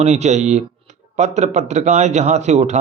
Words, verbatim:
होनी चाहिए। पत्र पत्रिकाएं जहां से उठा